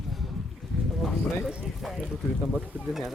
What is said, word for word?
Siyempre, tutulitang ba't ito din yan.